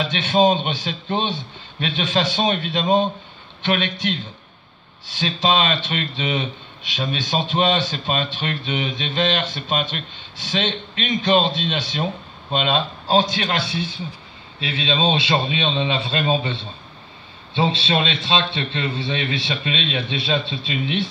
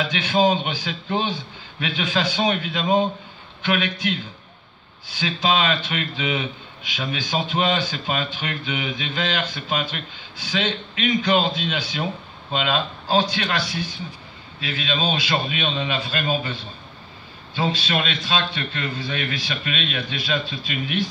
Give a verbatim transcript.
à défendre cette cause, mais de façon évidemment collective. C'est pas un truc de jamais sans toi, c'est pas un truc de, des Verts, c'est pas un truc... C'est une coordination, voilà, anti-racisme. Évidemment, aujourd'hui, on en a vraiment besoin. Donc, sur les tracts que vous avez vu circuler, il y a déjà toute une liste.